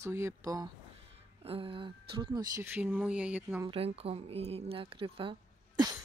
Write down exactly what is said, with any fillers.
Bo e, trudno się filmuje jedną ręką i nagrywa.